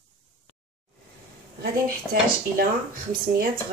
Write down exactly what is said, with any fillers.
غادي نحتاج الى خمسمية